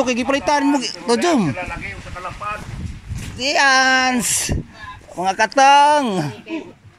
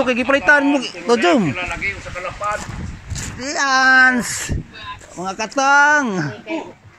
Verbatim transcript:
Okay, gipalitan mo tojom. Dians. Mga katang.